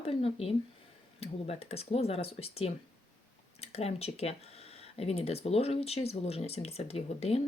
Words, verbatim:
і голубе таке скло. Зараз ось ці кремчики, він іде зволожуючий, зволоження сімдесят дві години.